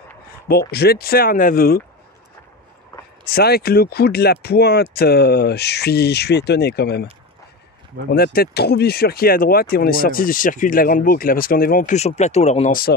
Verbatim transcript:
Bon, je vais te faire un aveu. C'est vrai que le coup de la pointe, euh, je suis, je suis étonné quand même. Ouais, on a peut-être trop bifurqué à droite et on ouais, est sorti ouais, du circuit de la grande boucle là, parce qu'on est vraiment plus sur le plateau là, on en sort.